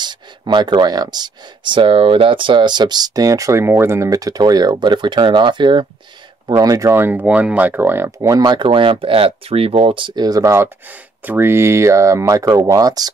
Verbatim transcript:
six microamps. So that's uh, substantially more than the Mitutoyo. But if we turn it off here, we're only drawing one microamp. One microamp at three volts is about three uh, microwatts,